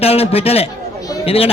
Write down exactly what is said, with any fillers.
పెట్టలే ఎందుకంటే